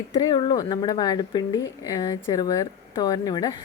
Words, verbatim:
ഇത്രയേ ഉള്ളൂ നമ്മുടെ വാഴപ്പിണ്ടി ചെറുപയർ തോരൻ ഇവിടെ